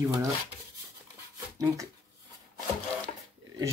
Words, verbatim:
Et voilà. Donc